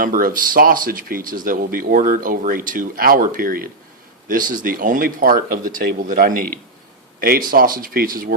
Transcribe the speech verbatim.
number of sausage pizzas that will be ordered over a two-hour period. This is the only part of the table that I need. Eight sausage pizzas